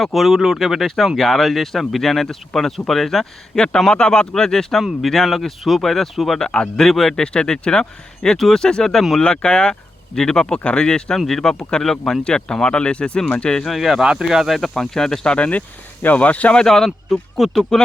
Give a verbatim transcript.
కోడిగుడ్లు ఉడకబెట్టేసినాం, గారెలు చేసినాం, బిర్యానీ అయితే సూపర్ సూపర్ చేసినాం. ఇక టమాటా బాత్ కూడా చేసినాం. బిర్యానీలోకి సూప్ అయితే సూప్ అంటే అద్దరిపోయే టేస్ట్ అయితే ఇచ్చినాం. ఇక చూసేసి అయితే ముల్లక్కాయ జీడిపప్పు కర్రీ చేసినాం. జీడిపప్పు కర్రీలోకి మంచిగా టమాటాలు వేసేసి మంచిగా చేసినాం. ఇక రాత్రి కాదు అయితే ఫంక్షన్ అయితే స్టార్ట్ అయింది. ఇక వర్షం అయితే మాత్రం తుక్కు తుక్కున